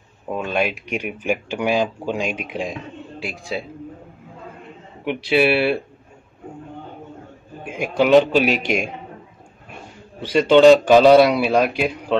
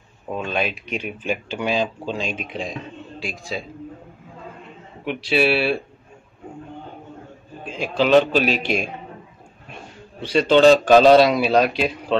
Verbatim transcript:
और लाइट की रिफ्लेक्ट में आपको नहीं दिख रहा है ठीक से। कुछ एक कलर को लेके उसे थोड़ा काला रंग मिला के